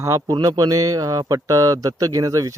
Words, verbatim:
हा पूर्णपणे पट्टा दत्तक घेण्याचा विचार